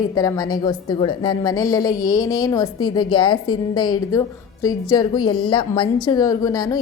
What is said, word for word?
ಈ ಥರ ಮನೆಗೆ ವಸ್ತುಗಳು ನನ್ನ ಮನೆಯಲ್ಲೆಲ್ಲ ಏನೇನು ವಸ್ತು ಇದೆ ಗ್ಯಾಸಿಂದ ಹಿಡಿದು ಫ್ರಿಜ್ವರೆಗೂ ಎಲ್ಲ ಮಂಚದವರೆಗೂ ನಾನು